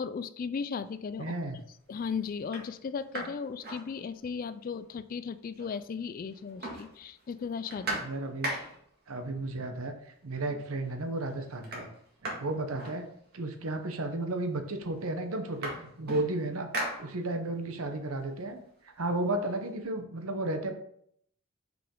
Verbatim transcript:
और उसकी भी शादी करें और, है। हाँ जी, और जिसके साथ करें उसकी भी ऐसे ही, आप जो थर्टी थर्टी टू ऐसे ही एज है उसकी जिसके साथ शादी करें। यार अभी अभी मुझे याद है, मेरा एक फ्रेंड है ना, वो राजस्थान का, वो बताता है कि उसके यहाँ पे शादी, मतलब ये बच्चे छोटे हैं ना, एकदम छोटे, गोदी में ना, उसी टाइम पे उनकी शादी करा देते हैं। हाँ वो बात अलग है कि फिर मतलब वो रहते